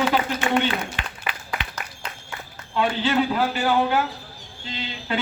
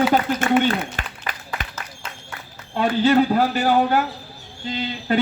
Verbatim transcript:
सबसे जरूरी है। और ये भी ध्यान देना होगा कि